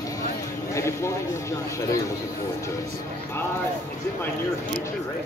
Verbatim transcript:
Have you flown again, Josh? I know you're looking forward to it. Uh, it's in my near future, right?